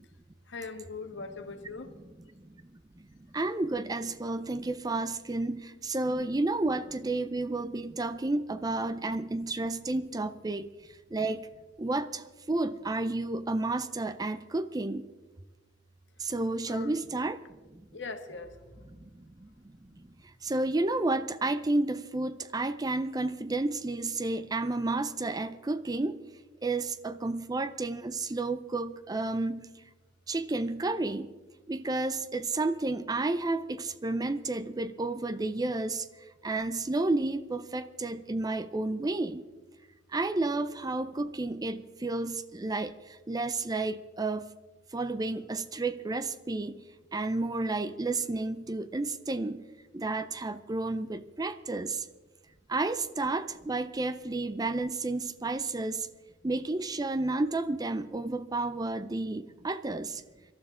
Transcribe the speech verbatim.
Hi, I'm good. What about you? I'm good as well. Thank you for asking. So, you know what? Today we will be talking about an interesting topic like what food are you a master at cooking? So, shall we Um, start? yes, yes. So, you know what? I think the food I can confidently say I'm a master at cooking is a comforting, slow cook um, chicken curry because it's something I have experimented with over the years and slowly perfected in my own way. I love how cooking it feels like less like of following a strict recipe and more like listening to instinct that have grown with practice. I start by carefully balancing spices, making sure none of them overpower the others